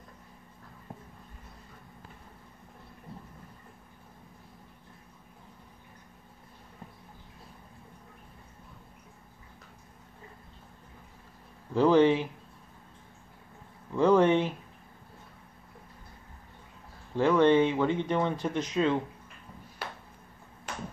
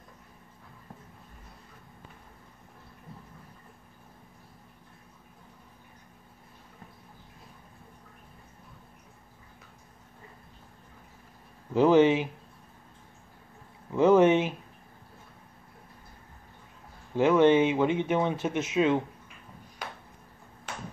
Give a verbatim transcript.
Lily, Lily, Lily, what are you doing to the shoe?